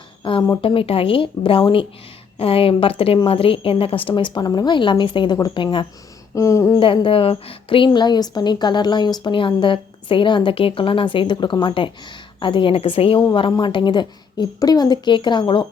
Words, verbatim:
முட்டை மிட்டாயி, brownie, birthday மாதிரி எந்த கஸ்டமைஸ் பண்ண முடியுமோ எல்லாமே செய்து கொடுப்பேங்க. இந்த இந்த க்ரீம்லாம் யூஸ் பண்ணி கலர்லாம் யூஸ் பண்ணி அந்த செய்கிற அந்த கேக்கெல்லாம் நான் செய்து கொடுக்க மாட்டேன். அது எனக்கு செய்யவும் வரமாட்டேங்குது. எப்படி வந்து கேட்குறாங்களோ